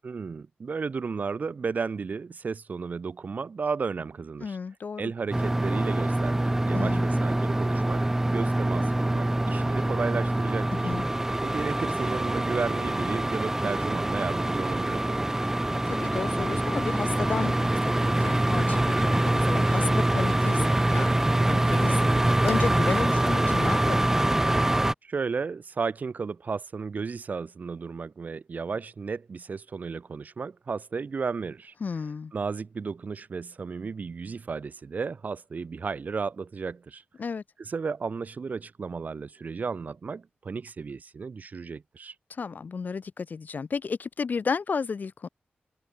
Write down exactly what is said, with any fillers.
Hımm. Böyle durumlarda beden dili, ses tonu ve dokunma daha da önem kazanır. Hımm, El doğru. hareketleriyle göstermek, yavaş ve sakin konuşmak, göz teması kurmak işini kolaylaştıracaktır. Gerekirse yanında güvendiği biri ya da tercüman da yardımcı olabilir. Ya, tabii doğru söylüyorsun ama bir hastadan tabii ki acil bir durum varsa ve hasta panikliysem eğer, panik yemişse önce neler yapmalıyım, ne yapmalıyım? Şöyle, sakin kalıp hastanın göz hizasında durmak ve yavaş, net bir ses tonuyla konuşmak hastaya güven verir. Hımm. Nazik bir dokunuş ve samimi bir yüz ifadesi de hastayı bir hayli rahatlatacaktır. Evet, Kısa ve anlaşılır açıklamalarla süreci anlatmak panik seviyesini düşürecektir. tamam, bunlara dikkat edeceğim. Peki ekipte birden fazla dil